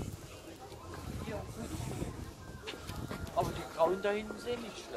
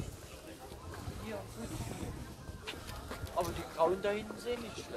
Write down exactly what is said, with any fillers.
Aber die Grauen da hinten sehen nicht schlecht.